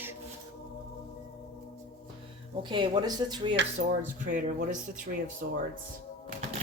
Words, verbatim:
Okay, what is the Three of Swords, Creator? What is the Three of Swords?